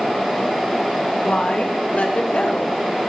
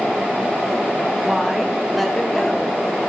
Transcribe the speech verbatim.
Why let it go?